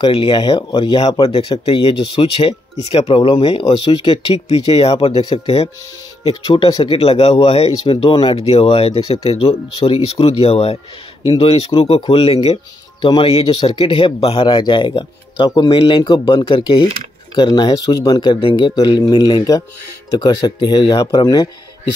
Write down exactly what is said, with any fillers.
कर लिया है। और यहाँ पर देख सकते हैं ये जो स्विच है इसका प्रॉब्लम है, और स्विच के ठीक पीछे यहाँ पर देख सकते हैं एक छोटा सर्किट लगा हुआ है, इसमें दो नट दिया हुआ है, देख सकते हैं जो सॉरी स्क्रू दिया हुआ है। इन दो स्क्रू को खोल लेंगे तो हमारा ये जो सर्किट है बाहर आ जाएगा। तो आपको मेन लाइन को बंद करके ही करना है, स्विच बंद कर देंगे तो मेन लाइन का तो कर सकते हैं। यहाँ पर हमने